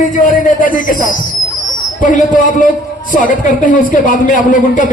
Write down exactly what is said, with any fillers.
नेताजी के साथ पहले तो आप लोग स्वागत करते हैं, उसके बाद में आप लोग उनका